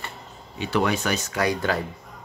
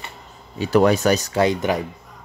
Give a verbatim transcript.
Ito ay sa SkyDrive.